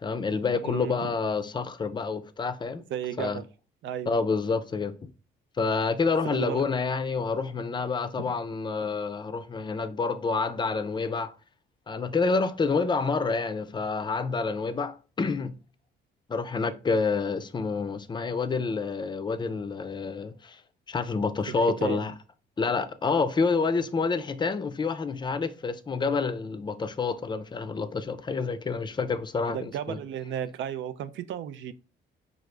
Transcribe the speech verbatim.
تمام، الباقي كله امم بقى صخر بقى وبتاع، فاهم؟ زي ف جبل. ايوه. اه بالظبط كده. فكده اروح اللاجونة ف يعني، وهروح منها بقى طبعا، آه، هروح من هناك برضو اعدي على نويبع. انا كده كده رحت نويبع مرة يعني، فهعدي على نويبع. اروح هناك، آه، اسمه اسمها ايه، وادي ال وادي ال آه، مش عارف البطشات الحيتان. ولا. لا لا، اه في وادي اسمه وادي الحيتان، وفي واحد مش عارف اسمه جبل البطشات، ولا مش عارف اللطشات، حاجة زي كده، مش فاكر بصراحة ده كان اسمه الجبل ايه. اللي هناك، ايوه، وكان في طاوجي.